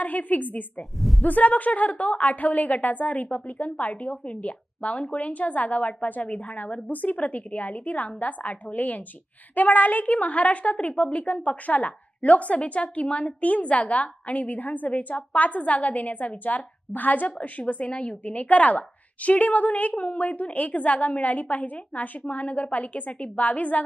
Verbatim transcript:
हे फिक्स दिसते। दुसरा पक्ष ठरतो आठवले गटाचा रिपब्लिकन पार्टी ऑफ इंडिया। बावनकुळेंच्या जागा वाटपाच्या विधानावर दुसरी प्रतिक्रिया आली ती रामदास आठवले यांची। ते म्हणाले की महाराष्ट्रात रिपब्लिकन पक्षाला लोकसभेच्या किमान तीन जागा आणि विधानसभेच्या पाच जागा देण्याचा विचार भाजप शिवसेना युतीने करावा। शिर्डीमधून एक, मुंबईतून एक जागा मिळाली पाहिजे। नाशिक महानगरपालिकेसाठी बावीस जागा